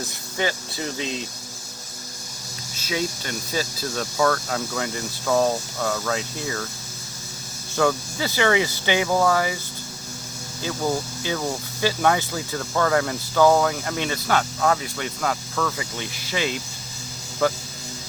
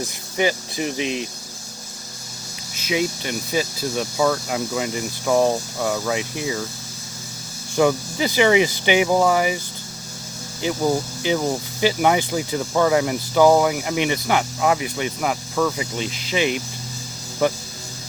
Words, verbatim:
is fit to the shaped and fit to the part I'm going to install uh, right here. So this area is stabilized. It will it will fit nicely to the part I'm installing. I mean, it's not, obviously it's not perfectly shaped, but